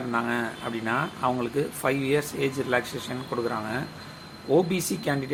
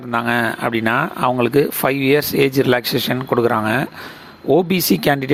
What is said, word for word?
இருந்தாங்க அப்படின்னா அவங்களுக்கு ஃபைவ் இயர்ஸ் ஏஜ் ரிலாக்ஸேஷன் கொடுக்குறாங்க. OBC candidate